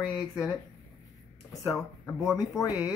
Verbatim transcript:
eggs in it. So I boiled me four eggs.